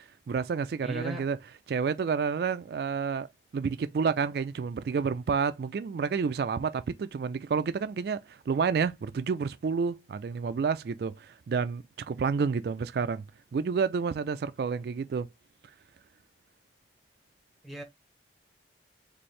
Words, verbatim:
Berasa gak sih kadang-kadang yeah. kita cewek tuh kadang-kadang uh, lebih dikit pula kan, kayaknya cuma bertiga berempat, mungkin mereka juga bisa lama tapi tuh cuma dikit. Kalau kita kan kayaknya lumayan ya, bertujuh bersepuluh, ada yang lima belas gitu, dan cukup langgeng gitu sampai sekarang. Gue juga tuh Mas ada circle yang kayak gitu. Iya. Yeah.